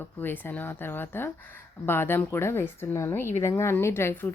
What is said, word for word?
పప్పు వేసాను, ఆ తర్వాత బాదం కూడా వేస్తున్నాను. ఈ విధంగా అన్ని డ్రై ఫ్రూట్స్